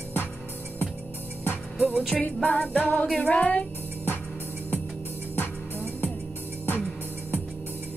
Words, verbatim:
Who will treat my doggy right?